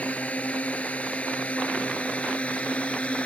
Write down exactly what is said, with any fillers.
(no speech)